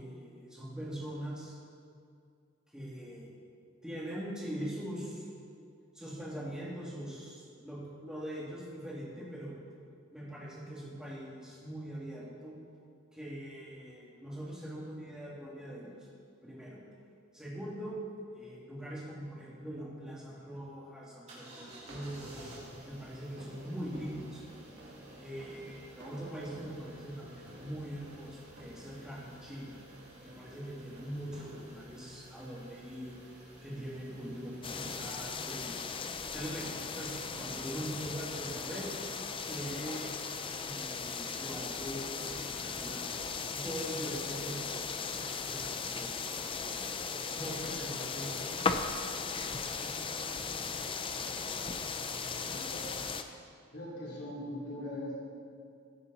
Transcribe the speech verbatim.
que son personas que tienen, sí, sus, sus pensamientos, sus, lo, lo de ellos es diferente, pero me parece que es un país muy abierto, que nosotros tenemos una idea errónea de ellos, primero. Segundo, eh, lugares como por ejemplo la Plaza Roja, San Petersburgo, me parece que son muy lindos. Eh, otro país que me parece también muy hermoso, que es cercano, Chile, me parece que tiene muchos lugares a donde ir, que tiene cultura popular, que ya lo ven, pues, cuando uno se toca el saber, tiene todo lo que creo que son culturas